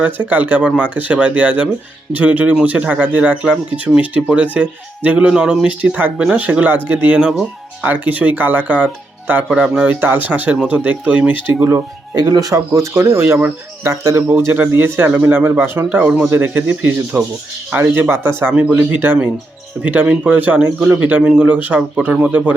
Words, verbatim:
আছে, কালকে আবার মাকে সেবায় দেওয়া যাবে। ঝুড়ি টুড়ি মুছে ঢাকা দিয়ে রাখলাম। কিছু মিষ্টি পড়েছে, যেগুলো নরম মিষ্টি থাকবে না সেগুলো আজকে দিয়ে নেব। আর কিছু ওই কালাকাঁদ, তারপরে আপনার ওই তাল শাঁসের মতো দেখতে ওই মিষ্টিগুলো, এগুলো সব গোছ করে ওই আমার ডাক্তারের বউ যেটা দিয়েছে অ্যালুমিনিয়ামের বাসনটা, ওর মধ্যে রেখে দিয়ে ফ্রিজে ধোবো। আর এই যে বাতাসা, আমি বলি ভিটামিন, ভিটামিন পড়েছে অনেকগুলো, ভিটামিনগুলোকে সব কোটোর মধ্যে ভরে